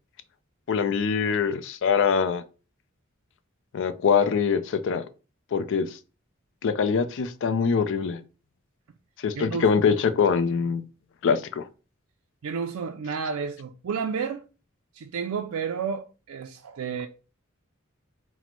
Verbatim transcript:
Pull&Bear, Zara, eh, Quarry, etcétera, porque es- la calidad sí está muy horrible. Sí, es Yo no uso, prácticamente hecha con plástico. yo no uso nada de eso. Pull&Bear sí tengo, pero este,